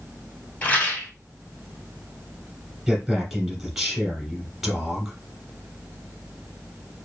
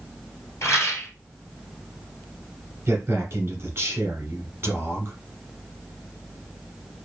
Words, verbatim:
Get back into the chair, you dog.